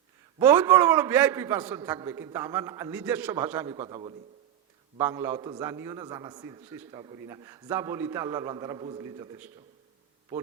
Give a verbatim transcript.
বহুত বড় বড় ভিআইপি পার্সন থাকবে, কিন্তু আমার নিজস্ব ভাষা আমি কথা বলি। বাংলা অত জানিও না, জানার চেষ্টা করি না, যা বলি তা আল্লাহর বান্দারা বুঝলি যথেষ্ট।